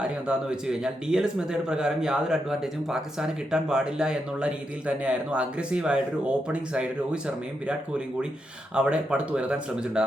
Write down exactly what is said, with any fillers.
കാര്യം എന്താണെന്ന് വെച്ച് കഴിഞ്ഞാൽ ഡി എൽ എസ് മെത്തേഡ് പ്രകാരം യാതൊരു അഡ്വാൻറ്റേജും പാകിസ്ഥാന് കിട്ടാൻ പാടില്ല എന്നുള്ള രീതിയിൽ തന്നെയായിരുന്നു അഗ്രസീവായിട്ടൊരു ഓപ്പണിംഗ് സൈഡ് രോഹിത് ശർമ്മയും വിരാട് കോഹ്ലിയും കൂടി അവിടെ പടുത്തുയർത്താൻ ശ്രമിച്ചിട്ടുണ്ട്.